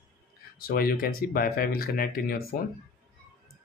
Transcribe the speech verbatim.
So as you can see, Wi-Fi will connect in your phone.